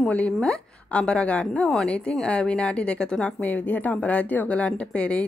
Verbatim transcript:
මුලින්ම අඹර ගන්න ඕනේ. ඉතින් විනාඩි දෙක තුනක් මේ විදිහට අඹරද්දී ඔයගලන්ට පෙරේ